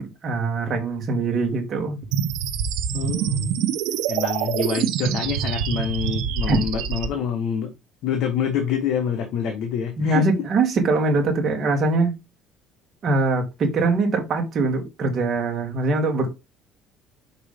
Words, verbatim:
eee, rank sendiri gitu. Oh, emang jiwa Dotanya sangat meng membe mem apa, membe meledak-meledak gitu ya, meledak-meledak gitu ya. Ya asik asik kalau main Dota tuh kayak rasanya, eee, pikiran nih terpacu untuk kerja maksudnya untuk bek